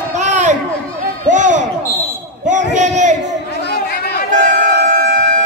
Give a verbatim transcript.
Five, four, four seconds.